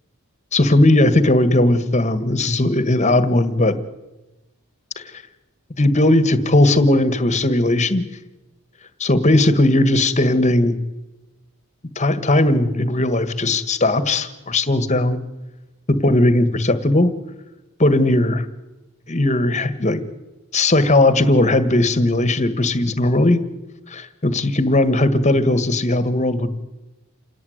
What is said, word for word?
So for me, I think I would go with, um, this is an odd one, but the ability to pull someone into a simulation. So basically you're just standing, time, time in, in real life just stops or slows down to the point of being imperceptible. But in your, your like psychological or head-based simulation, it proceeds normally. And so you can run hypotheticals to see how the world would